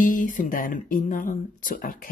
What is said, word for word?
tief in deinem Inneren zu erkennen.